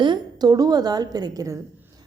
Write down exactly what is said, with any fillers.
தொடுவதால் பிறக்கிறது.